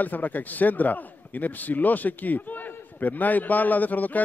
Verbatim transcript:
Σταυρακάκη, σέντρα, είναι ψηλός εκεί. Περνάει η μπάλα, δεύτερο δοκάρι.